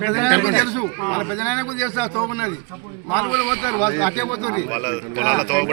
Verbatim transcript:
పెద్దనాయనకు తెలుసు, వాళ్ళ పెద్దనాయనకు తెలుసు ఆ తోపున్నది, వాళ్ళు కూడా పోతారు, వాళ్ళు అట్టే పోతుంది.